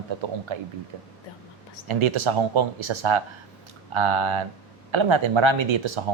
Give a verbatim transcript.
totoong kaibigan. And dito sa Hong Kong, isa sa, uh, alam natin, marami dito sa Hong Kong,